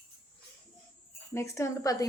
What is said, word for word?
next வந்து பார்த்தீங்கன்னா